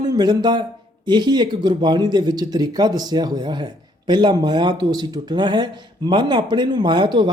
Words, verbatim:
ਨੂੰ ਮਿਲਣ ਦਾ ਇਹੀ ਇੱਕ ਗੁਰਬਾਣੀ ਦੇ ਵਿੱਚ ਤਰੀਕਾ ਦੱਸਿਆ ਹੋਇਆ ਹੈ। ਪਹਿਲਾਂ ਮਾਇਆ ਤੋਂ ਅਸੀਂ ਟੁੱਟਣਾ ਹੈ। ਮਨ ਆਪਣੇ ਨੂੰ ਮਾਇਆ ਤੋਂ